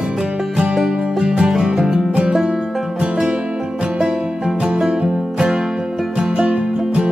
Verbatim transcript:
(no speech)